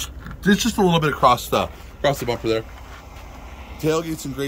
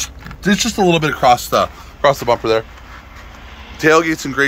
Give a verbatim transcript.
It's just a little bit across the across the bumper there. Tailgate's in great